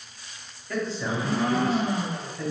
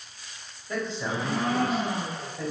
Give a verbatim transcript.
Get the sound confused. And